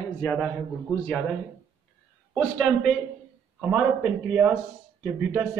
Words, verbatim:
ज़्यादा है, ग्लूकोज ज़्यादा है, उस टाइम पे हमारा पेनक्रियास के बीटा सेल